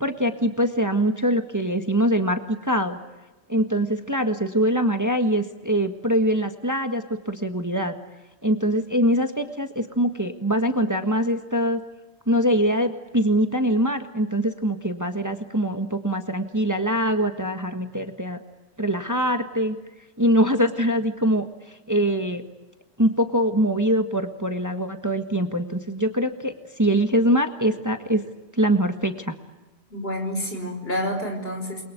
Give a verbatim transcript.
porque aquí pues se da mucho lo que le decimos el mar picado. Entonces, claro, se sube la marea y es, eh, prohíben las playas pues por seguridad. Entonces, en esas fechas es como que vas a encontrar más esta, no sé, idea de piscinita en el mar. Entonces, como que va a ser así como un poco más tranquila el agua, te va a dejar meterte a relajarte y no vas a estar así como eh, un poco movido por, por el agua todo el tiempo. Entonces, yo creo que si eliges mar, esta es la mejor fecha. Buenísimo, lo anoto entonces.